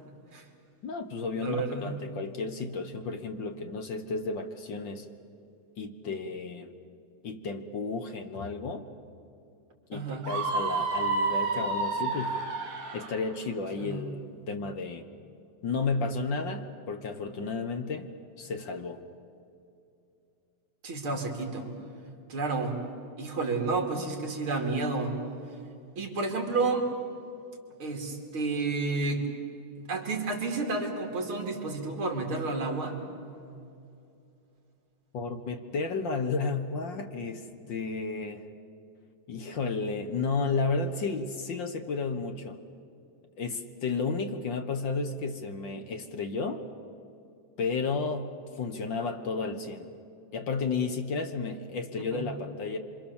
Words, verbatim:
No, pues obvio, La no, pero verdad. ante cualquier situación, por ejemplo, que no sé, estés de vacaciones y te, y te empujen o algo y te Ajá. caes a la alberca o algo así, pues estaría chido Sí. ahí el tema de no me pasó nada porque afortunadamente se salvó. Sí, estaba sequito. Claro. Híjole, no, pues sí es que sí da miedo. Y por ejemplo, este. ¿A ti, a ti se te ha descompuesto un dispositivo por meterlo al agua? Por meterlo al agua, este, híjole, no, la verdad sí, sí los he cuidado mucho. Este, lo único que me ha pasado es que se me estrelló, pero funcionaba todo al cien. Y aparte ni siquiera se me estrelló de la Ujú. pantalla.